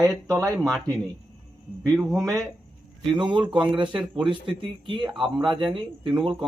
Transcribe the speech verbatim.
পায়ের তলায় মাটি নেই। বীরভূমে তৃণমূল কংগ্রেসের পরিস্থিতি কি আমরা জানি। তৃণমূল